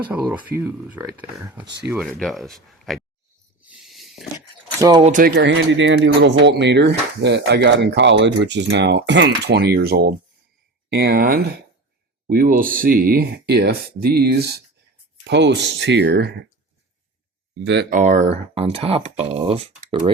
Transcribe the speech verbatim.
That's a little fuse right there. Let's see what it does. I so we'll take our handy dandy little voltmeter that I got in college, which is now twenty years old, and we will see if these posts here that are on top of the